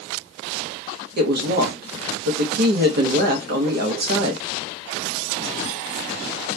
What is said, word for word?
It was locked, but the key had been left on the outside.